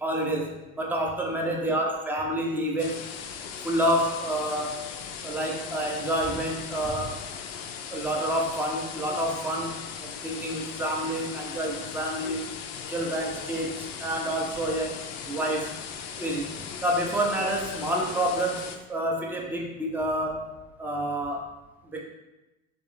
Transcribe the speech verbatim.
holidays, but after marriage they are family events full of uh, like uh, enjoyment, uh, a lot of fun, lot of fun, thinking with family, enjoy with family, children, kids, and also a wife. In the before marriage, small problems uh, fit a big, big uh, uh, big